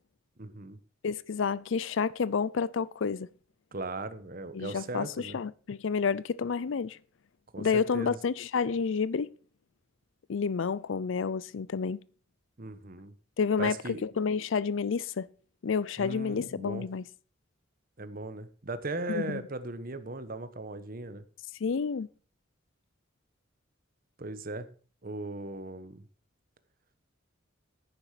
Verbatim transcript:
Uhum. Pesquisar que chá que é bom pra tal coisa. Claro, é, o- E é o já faço certo, né? chá, porque é melhor do que tomar remédio. Com Daí eu tomo certeza. bastante chá de gengibre, limão com mel, assim também. Uhum. Teve uma Parece época que eu que. tomei chá de melissa. Meu, chá de melissa é Hum, bom bom. demais. É bom, né? Dá até Uhum. pra dormir, é bom, ele dá uma acalmadinha, né? Sim. Pois é. O...